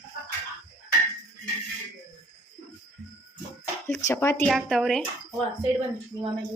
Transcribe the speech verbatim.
Chapati ಆಗ್ತಾವ್ರೆ.